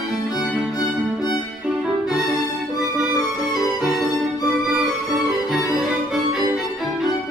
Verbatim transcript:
(no speech)